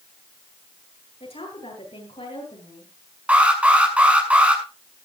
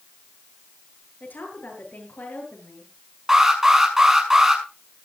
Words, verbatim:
They talk about the thing quite openly.